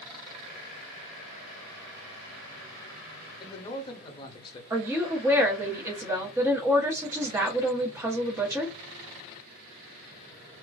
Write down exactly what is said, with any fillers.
In the northern Atlantic States. Are you aware, Lady Isabel, that an order such as that would only puzzle the butcher?